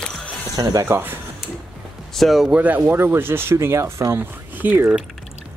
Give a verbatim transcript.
I'll turn it back off. So where that water was just shooting out from here,